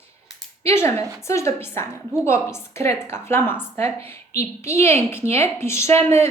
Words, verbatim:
Bierzemy coś do pisania, długopis, kredka, flamaster i pięknie piszemy